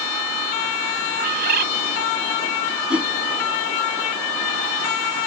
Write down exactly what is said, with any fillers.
(no speech)